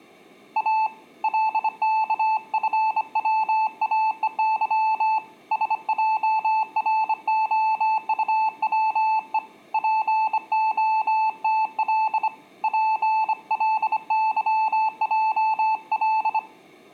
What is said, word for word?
(no speech)